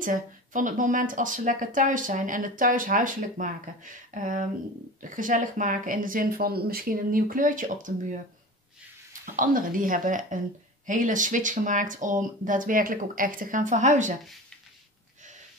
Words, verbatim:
van het moment als ze lekker thuis zijn en het thuis huiselijk maken. Um, gezellig maken in de zin van misschien een nieuw kleurtje op de muur. Anderen die hebben een hele switch gemaakt om daadwerkelijk ook echt te gaan verhuizen.